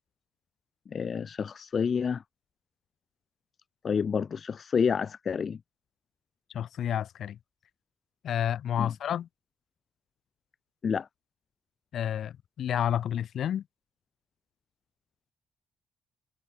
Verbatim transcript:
آه، شخصية. طيب برضو شخصية عسكرية. شخصية عسكرية. آه م. معاصرة. لا. آه لها علاقة بالإسلام.